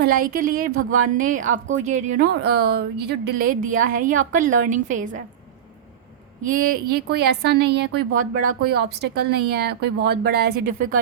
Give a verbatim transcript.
भलाई के लिए भगवान ने आपको ये यू नो ये जो डिले दिया है, ये आपका लर्निंग फेज़ है। ये ये कोई ऐसा नहीं है, कोई बहुत बड़ा कोई ऑब्स्टिकल नहीं है, कोई बहुत बड़ा ऐसी डिफ़िकल्ट